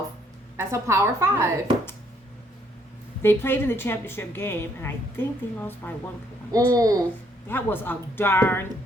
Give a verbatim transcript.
That's a Power Five. Yeah. They played in the championship game, and I think they lost by one point. Mm. That was a darn